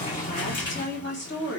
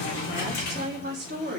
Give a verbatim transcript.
I'll have to tell you my story.